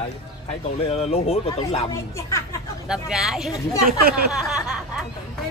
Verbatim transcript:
Thấy con lô hối còn tưởng làm đập gái.